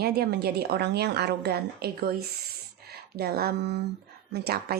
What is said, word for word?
dia menjadi orang yang arogan, egois dalam mencapai